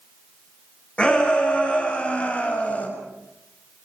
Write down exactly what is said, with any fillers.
(no speech)